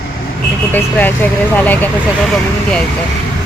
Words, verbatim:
ते कुठे स्क्रॅच वगैरे झालाय का ते सगळं बघून घ्यायचं.